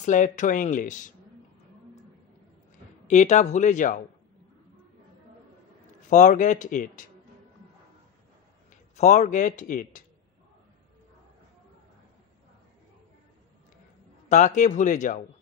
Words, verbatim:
Translate to English. এটা ভুলে যাও. Forget it. Forget it. তাকে ভুলে যাও.